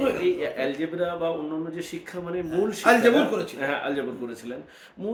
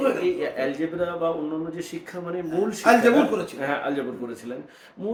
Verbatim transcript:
এই অ্যালজেব্রা বা অন্যান্য যে শিক্ষা মানে মূল শিক্ষা আলজেবর করেছিলেন হ্যাঁ আলজেবর করেছিলেন